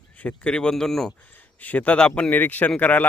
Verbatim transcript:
शेतकरी बंधूंनो, शेतात आपण निरीक्षण करायला